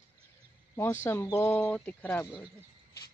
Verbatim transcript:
मौसम बहुत ही खराब हो गया।